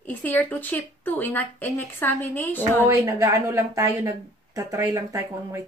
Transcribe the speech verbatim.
easier to cheat too in, in examination. Oo, nag-ano lang tayo, nagtatry lang tayo kung may